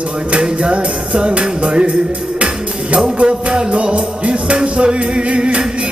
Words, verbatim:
在這一生裏，有個快樂與心碎。